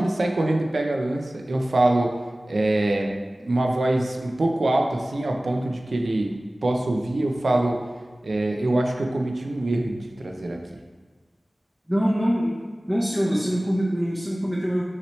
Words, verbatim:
Ele sai correndo e pega a lança. Eu falo é, uma voz um pouco alta, assim, ao ponto de que ele possa ouvir. Eu falo, é, eu acho que eu cometi um erro de trazer aqui. Não, não, não, senhor, você não cometeu, você não cometeu erro